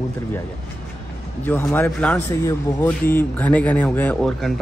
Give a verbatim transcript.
कबूतर भी आ गया। जो हमारे प्लांट्स है ये बहुत ही घने घने हो गए और कंट्रा